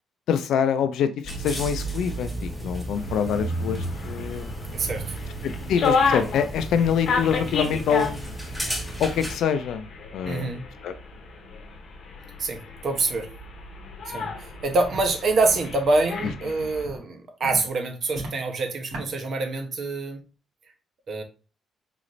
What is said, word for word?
traçar objetivos que sejam execuíveis e que não vão defraudar as suas, eh, Certo. expectativas, percebe? Claro, É esta é a minha leitura capa relativamente ao crítica. ao que é que seja, hã, Uhum. percebe? Sim, estou a perceber. Sim. Então, mas ainda assim também, Diz-me. eh, há seguramente pessoas que têm objetivos que não sejam meramente, eh,